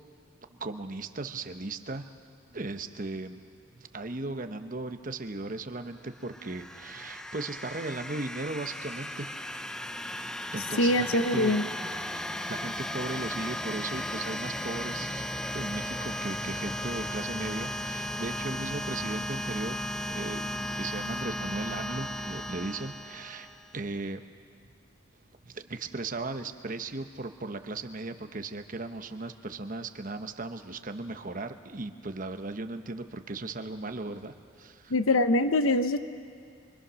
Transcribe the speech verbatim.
comunista, socialista, este, ha ido ganando ahorita seguidores solamente porque pues está regalando dinero básicamente. Entonces, sí, así es. La gente pobre lo sigue por eso, y pues hay más pobres en México que, que gente de clase media. De hecho, el mismo presidente anterior, eh, que se llama Andrés Manuel AMLO, le, le dicen, eh, expresaba desprecio por, por la clase media porque decía que éramos unas personas que nada más estábamos buscando mejorar, y pues la verdad yo no entiendo por qué eso es algo malo, ¿verdad? Literalmente, sí, eso es